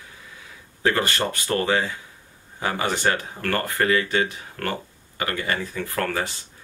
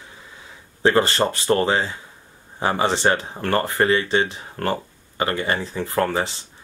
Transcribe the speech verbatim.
They've got a shop store there. Um, as I said, I'm not affiliated. I'm not. I don't get anything from this.